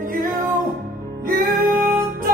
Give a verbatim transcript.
You, you.